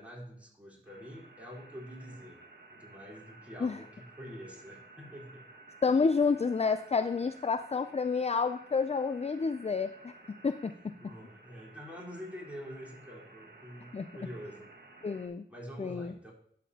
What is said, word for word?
Análise do discurso, para mim, é algo que eu ouvi dizer, muito mais do que algo que conheça. Estamos juntos nessa, que a administração para mim é algo que eu já ouvi dizer. Boa. É, então nós nos entendemos nesse campo. Cu curioso. Sim, Mas vamos lá, sim. então.